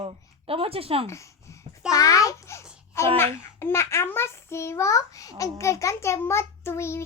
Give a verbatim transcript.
Kamu aja song. Five. Five. And my, my arm was zero. Oh. And good gun, there was three.